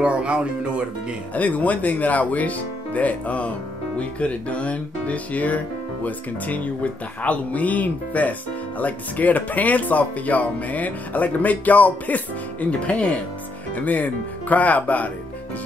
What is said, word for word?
long, I don't even know where to begin. I think the one thing that I wish that um we could have done this year was continue with the Halloween fest. I like to scare the pants off of y'all, man. I like to make y'all piss in your pants and then cry about it.